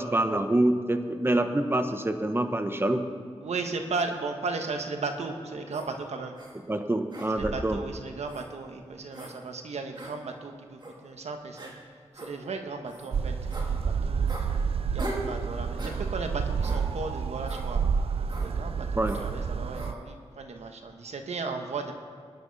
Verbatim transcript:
par la route, mais la plupart, c'est certainement par les chaloupes. Oui, c'est pas, bon, pas les chaloupes, c'est les bateaux, c'est les grands bateaux quand même. Les bateaux, ah d'accord. Oui, c'est les grands bateaux, oui. Parce qu'il y a les grands bateaux qui peuvent contenir cent personnes. C'est des vrais grands bateaux en fait. Il y a des bateaux là. Je peux connaître les bateaux qui sont en port de voilà, je crois. Les grands bateaux qui traversent là-bas, ils prennent des marchandises. Certains envoient des